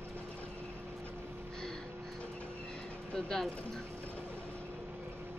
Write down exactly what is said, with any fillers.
Total.